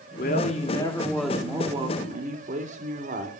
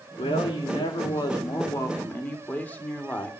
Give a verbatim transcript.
Well, you never was more welcome any place in your life.